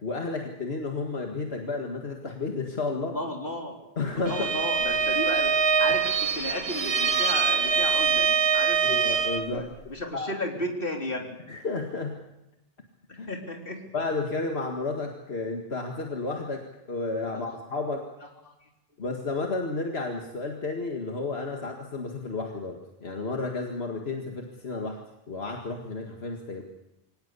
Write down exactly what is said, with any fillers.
واهلك التانيين اللي هم بيتك بقى لما انت تفتح بيت ان شاء الله. الله الله الله الله، ده انت دي بقى عارف الخناقات اللي اللي فيها اللي فيها عزله دي، عارفها؟ بالظبط. مش هخش لك بيت تاني يا ابني. بعد تتخانق مع مراتك انت هتسافر لوحدك مع اصحابك. بس مثلا نرجع للسؤال تاني اللي هو انا ساعات اصلا بسافر لوحدي برضه، يعني مره كذا مرتين سافرت سينا لوحدي وقعدت رحت هناك حرفيا استجبت.